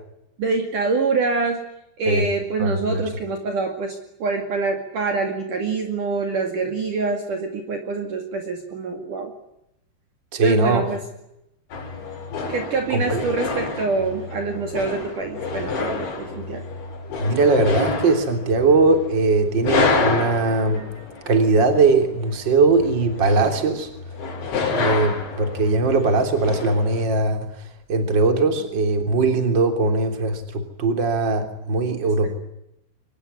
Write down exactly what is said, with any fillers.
de dictaduras, eh, pues nosotros que hemos pasado pues por el para, paramilitarismo, las guerrillas, todo ese tipo de cosas, entonces pues es como wow. Sí, Entonces, bueno, no, pues, ¿qué, qué opinas tú completamente. respecto a los museos de tu país? Bueno, de Santiago. Mira, la verdad es que Santiago eh, tiene una calidad de museo y palacios, eh, porque llamémoslo palacio, Palacio de la Moneda, entre otros, eh, muy lindo, con una infraestructura muy europea,